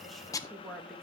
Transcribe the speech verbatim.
people are big